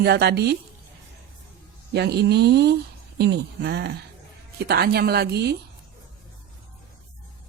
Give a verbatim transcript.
tinggal tadi. Yang ini, ini. Nah, kita anyam lagi.